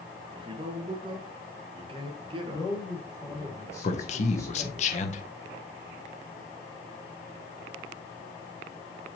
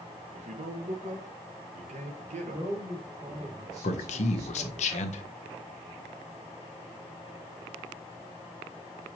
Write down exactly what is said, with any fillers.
For the key was enchanted.